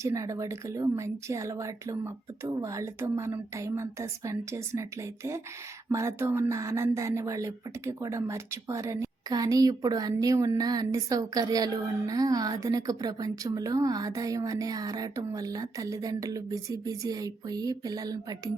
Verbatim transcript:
మంచి నడవడికలు, మంచి అలవాట్లు మప్పుతూ వాళ్ళతో మనం టైం అంతా స్పెండ్ చేసినట్లయితే మనతో ఉన్న ఆనందాన్ని వాళ్ళు ఎప్పటికీ కూడా మర్చిపోరని. కానీ ఇప్పుడు అన్నీ ఉన్నా, అన్ని సౌకర్యాలు ఉన్న ఆధునిక ప్రపంచంలో ఆదాయం అనే ఆరాటం వల్ల తల్లిదండ్రులు బిజీ బిజీ అయిపోయి పిల్లలను పట్టించు